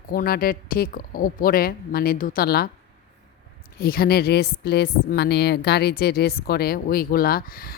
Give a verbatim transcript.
কোনারের ঠিক ওপরে মানে দোতলা, এখানে রেস্ট প্লেস মানে গাড়ি যে রেস্ট করে ওইগুলা